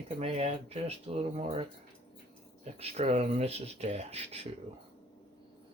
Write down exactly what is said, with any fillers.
I may add just a little more extra Missus Dash too.